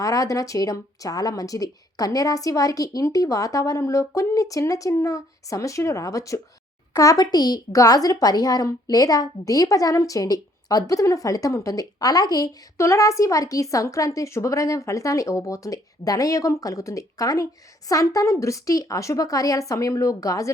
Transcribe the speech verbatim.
ఆరాధన చేయడం చాలా మంచిది. కన్యరాశి వారికి ఇంటి వాతావరణంలో కొన్ని చిన్న చిన్న సమస్యలు రావచ్చు, కాబట్టి గాజుల పరిహారం లేదా దీపదానం చేయండి, అద్భుతమైన ఫలితం ఉంటుంది. అలాగే తులరాశి వారికి సంక్రాంతి శుభప్రదమైన ఫలితాన్ని ఇవ్వబోతుంది. ధనయోగం కలుగుతుంది, కానీ సంతానం దృష్టి అశుభ కార్యాల సమయంలో గాజుల